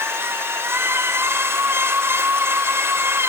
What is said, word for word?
(no speech)